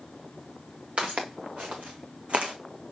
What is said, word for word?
(no speech)